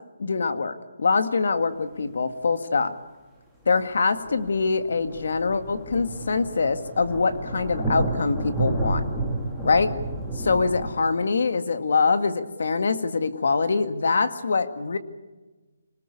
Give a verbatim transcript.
do not work. Laws do not work with people, full stop. There has to be a general consensus of what kind of outcome people want, right? So is it harmony? Is it love? Is it fairness? Is it equality? That's what really